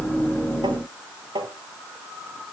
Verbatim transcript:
(no speech)